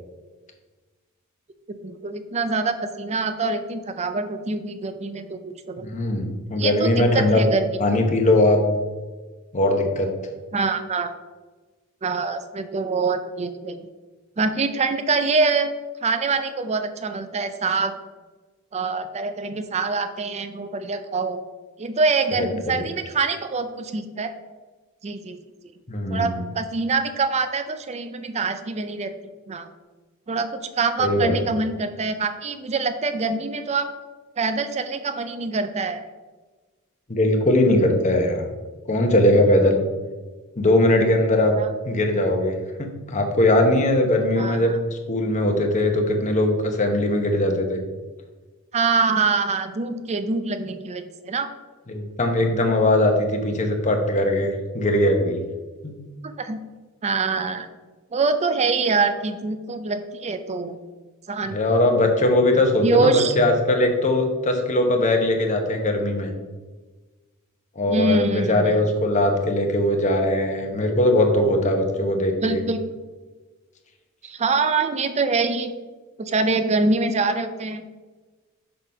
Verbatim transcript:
तो इतना ज्यादा पसीना आता है और इतनी थकावट होती होगी गर्मी में, तो कुछ करो। हम्म ये तो गर्मी में दिक्कत ठंडा है गर्मी में। पानी पी लो आप, और दिक्कत। हाँ हाँ हाँ, इसमें तो बहुत ये तो है। बाकी ठंड का ये है, खाने वाने को बहुत अच्छा मिलता है, साग, तरह तरह के साग आते हैं, वो बढ़िया खाओ। ये तो है, राइट गर्मी सर्दी में राइट। खाने को बहुत कुछ मिलता है। जी जी जी जी। थोड़ा हम्म। पसीना भी कम आता है तो शरीर में भी ताजगी बनी रहती है। हाँ, थोड़ा कुछ काम वाम सही करने बात का है। मन करता है। बाकी मुझे लगता है गर्मी में तो आप पैदल चलने का मन ही नहीं करता है। बिल्कुल ही नहीं करता है यार, कौन चलेगा पैदल? दो मिनट के अंदर आप हाँ गिर जाओगे। आपको याद नहीं है, जब गर्मियों में जब हाँ स्कूल में होते थे तो कितने लोग असेंबली में गिर जाते थे? हाँ हाँ हाँ, धूप के धूप लगने की वजह से ना। एकदम एकदम आवाज आती थी पीछे से, पट करके गिर गया कोई। हाँ, वो तो है ही यार कि धूप धूप लगती है तो इंसान अरे और आप बच्चों को भी तो सोचो ना, बेहोश। बच्चे आजकल एक तो दस किलो का बैग लेके जाते हैं गर्मी में, और बेचारे हम्म। उसको लाद के लेके वो जा रहे हैं। मेरे को तो बहुत दुख होता है बच्चों को देख के। बिल्कुल। हाँ, ये तो है ही, बेचारे गर्मी में जा रहे होते हैं।